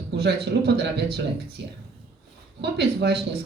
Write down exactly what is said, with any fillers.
Wkurzacie lub odrabiać lekcje. Chłopiec właśnie